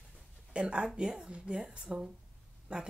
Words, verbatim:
And I, yeah, yeah, so I think